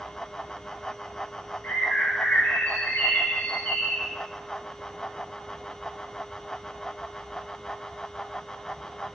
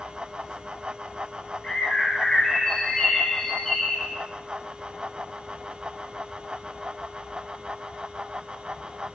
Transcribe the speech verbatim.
(no speech)